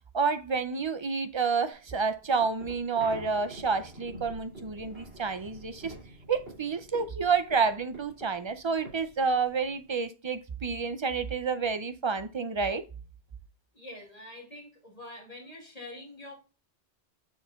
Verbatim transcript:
Or when you eat uh, s- uh, chow mein or uh, shashlik or Manchurian, these Chinese dishes, it feels like you are traveling to China. So it is a very tasty experience and it is a very fun thing, right? Yes, and I think why- when you're sharing your